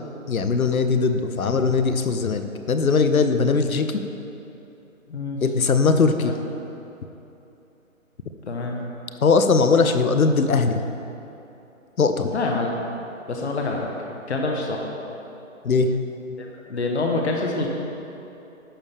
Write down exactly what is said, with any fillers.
يعملوا نادي ضده، فعملوا نادي اسمه الزمالك. نادي الزمالك ده اللي بناه بلجيكي اللي سماه تركي. تمام. هو اصلا معمول عشان يبقى ضد الاهلي نقطه. لا يا معلم، بس انا اقول لك على حاجه، الكلام ده مش صح. ليه؟ لان هو ما كانش اسمه